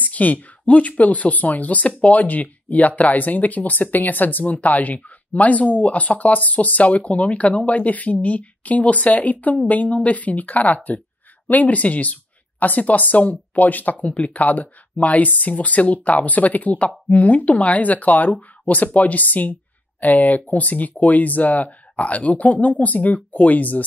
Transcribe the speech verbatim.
que lute pelos seus sonhos, você pode ir atrás, ainda que você tenha essa desvantagem, mas o, a sua classe social e econômica não vai definir quem você é e também não define caráter. Lembre-se disso. A situação pode estar complicada, mas se você lutar, você vai ter que lutar muito mais, é claro. Você pode sim é, conseguir coisa... Não conseguir coisas,